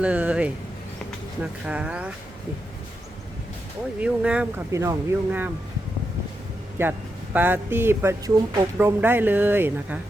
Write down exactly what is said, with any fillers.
เลยนะคะนี่โอ้ยวิวงามค่ะพี่น้องวิวงามจัดปาร์ตี้ประชุมอบรมได้เลยนะคะ